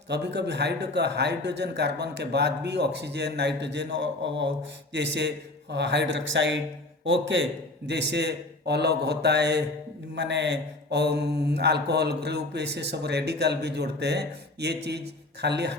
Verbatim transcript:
कभी कभी hydro hydrogen carbon के बाद भी ऑक्सीजन, नाइट्रोजन और जैसे हाइड्रोक्साइड ओके जैसे अलग होता है, माने अल्कोहल ग्रुप ऐसे सब रेडिकल भी जोड़ते हैं। ये चीज़ खाली